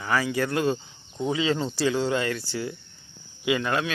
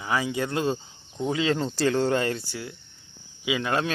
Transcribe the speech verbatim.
நான் இங்கேருந்து கூலியை நூற்றி எழுபது ரூபா ஆயிடுச்சு. என் நிலைமை